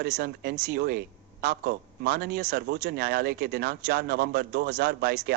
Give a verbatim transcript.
परिसंघ N C ओ ए आपको माननीय सर्वोच्च न्यायालय के दिनांक चार नवंबर दो हज़ार बाईस के